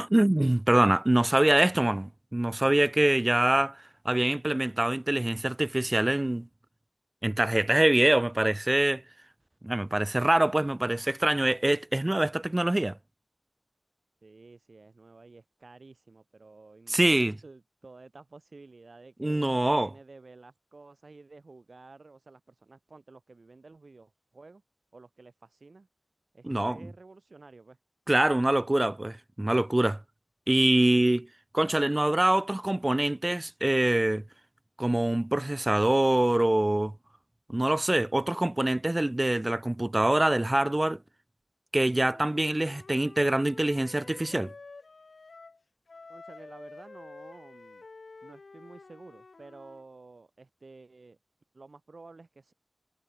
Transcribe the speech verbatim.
Perdona, no sabía de esto, mano. No sabía que ya habían implementado inteligencia artificial en, en tarjetas de video. Me parece, eh, me parece raro, pues, me parece extraño. ¿Es, es- es nueva esta tecnología? Sí, sí, es nueva y es carísimo, pero Sí, imagínate toda esta posibilidad de que uno no. tiene de ver las cosas y de jugar, o sea, las personas, ponte, los que viven de los videojuegos o los que les fascina, es que es No, revolucionario, pues. claro, una locura, pues, una locura. Y, cónchale, ¿no habrá otros componentes eh, como un procesador o, no lo sé, otros componentes del- de, de la computadora, del hardware, que ya también les estén integrando inteligencia artificial? Cónchale, la verdad no, mm, no estoy muy seguro, pero este, lo más probable es que sí.